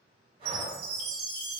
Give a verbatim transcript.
(no speech)